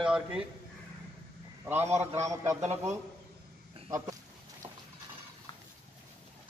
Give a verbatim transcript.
గారికి రామవరం గ్రామ పెద్దలకు